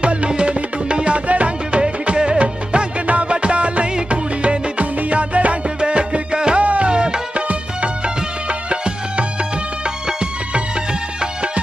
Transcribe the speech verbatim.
ਬੱਲੀਏ ਨੀ ਦੁਨੀਆ ਦੇ ਰੰਗ ਵੇਖ ਕੇ ਰੰਗ ਨਾ ਵਟਾ ਲਈ ਕੁੜੀਏ ਨੀ ਦੁਨੀਆ ਦੇ ਰੰਗ ਵੇਖ ਕੇ